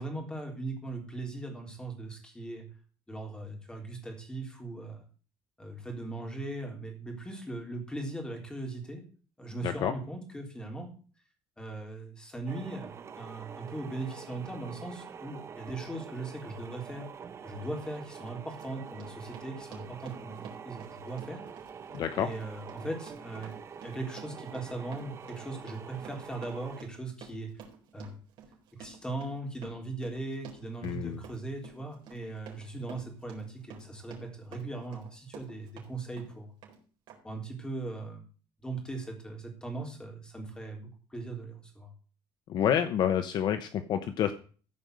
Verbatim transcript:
Vraiment pas uniquement le plaisir dans le sens de ce qui est de l'ordre, heu, tu vois, gustatif ou, heu heu, le fait de manger, heu, mais mais plus le le plaisir de la curiosité. Je me suis rendu D'accord. compte que finalement, heu, ça nuit un un peu au bénéfice long terme dans le sens où il y a des choses que je sais que je devrais faire, que je dois faire, qui sont importantes pour ma société, qui sont importantes pour mon entreprise et que je dois faire D'accord. et heu, en fait, heu, il y a quelque chose qui passe avant, quelque chose que je préfère faire d'abord, quelque chose qui est, heu, excitant, qui donne envie d'y aller, qui donne envie de Mmh. creuser, tu vois? Et heu, je suis dans cette problématique et ça se répète régulièrement. Alors si tu as des des conseils pour pour un petit peu, heu, dompter cette, cette tendance, heu, ça me ferait beaucoup plaisir de les recevoir. Ouais, bah, c'est vrai que je comprends tout à